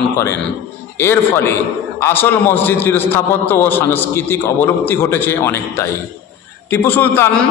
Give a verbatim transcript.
করেন। এর ফলে আসল মসজিদটির স্থাপত্য ও সাংস্কৃতিক অবলুপ্তি ঘটেছে অনেকটাই। টিপু সুলতান